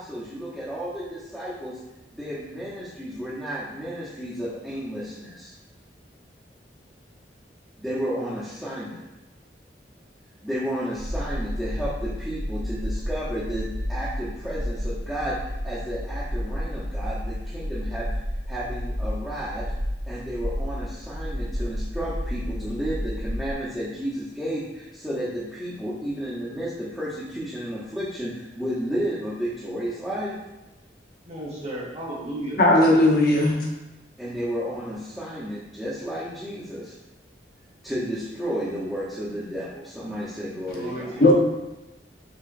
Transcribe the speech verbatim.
You look at all the disciples, their ministries were not ministries of aimlessness. They were on assignment. They were on assignment to help the people to discover the active presence of God as the active reign of God, the kingdom have, having arrived, and they were on assignment to instruct people to live the commandments that Jesus gave so that the people, even in the midst of persecution and affliction, would live a victorious life. Come on, sir. Hallelujah. Hallelujah. And they were on assignment, just like Jesus, to destroy the works of the devil. Somebody say glory to God.